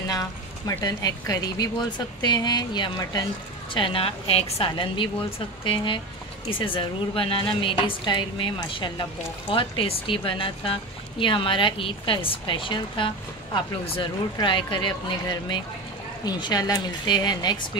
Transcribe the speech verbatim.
चना mutton egg curry भी बोल सकते हैं या मटन चना एग सालन भी बोल सकते हैं। इसे ज़रूर बनाना मेरी स्टाइल में। माशाल्लाह बहुत टेस्टी बना था। ये हमारा ईद का स्पेशल था। आप लोग ज़रूर ट्राई करें अपने घर में। इंशाल्लाह मिलते हैं नेक्स्ट